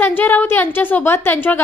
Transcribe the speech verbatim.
संजय राऊत यांच्यासोबत त्यांच्या